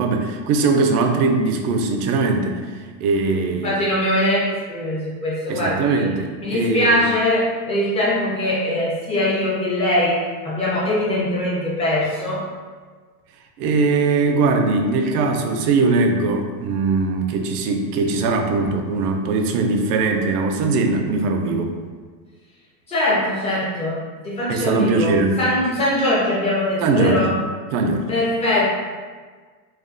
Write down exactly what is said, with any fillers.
Vabbè, questi comunque sono altri discorsi, sinceramente. E... Infatti non mi va neanche esprimere su questo. Guarda, mi, Esattamente. mi E... dispiace per il tempo che eh, sia io che lei abbiamo evidentemente perso. E guardi, nel caso se io leggo mh, che ci, si- che ci sarà appunto una posizione differente nella vostra azienda, mi farò vivo. Certo, certo, ti È faccio stato un vivo. piacere. San, San Giorgio abbiamo detto, San Giorgio, vero? San Giorgio. Perfetto.